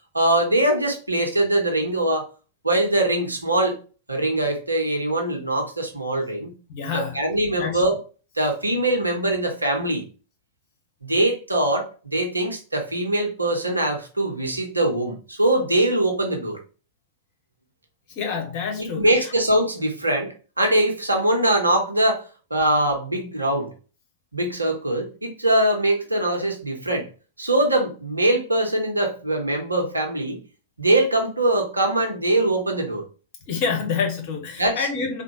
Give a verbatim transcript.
Uh, they have just placed the, the ring uh, while the ring, small ring, uh, if the, anyone knocks the small ring, the Yeah, family member, that's the female member in the family, they thought, they thinks the female person has to visit the home. So they will open the door. yeah, that's It true. makes the sounds different. And if someone uh, knock the uh, big round, big circle, it uh, makes the noises different. So the male person in the f- member family, they'll come to uh, come and they'll open the door. Yeah, that's true. And That's you